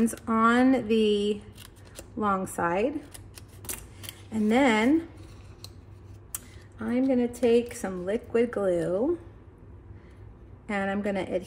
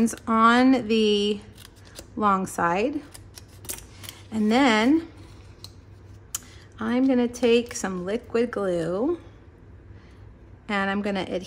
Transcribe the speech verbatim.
on the long side. And then I'm gonna take some liquid glue and I'm gonna